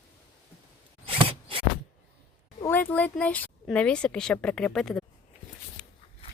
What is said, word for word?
Ледь-ледь знайшов навісики, щоб прикріпити до